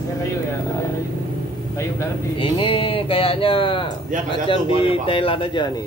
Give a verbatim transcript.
Kayu ya. Kayu berarti. Ini kayaknya ya, macam di Thailand aja nih.